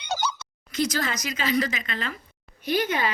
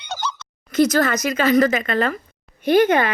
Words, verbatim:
কিছু হাসির কাণ্ড দেখালাম। Hey guys.